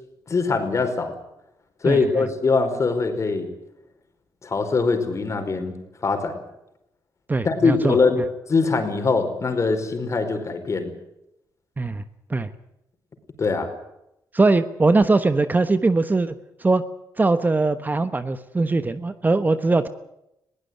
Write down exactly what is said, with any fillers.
资产比较少，所以都希望社会可以朝社会主义那边发展。对，但是有了资产以后，那个心态就改变了。嗯，对，对啊。所以我那时候选择科系，并不是说照着排行榜的顺序填，而我只有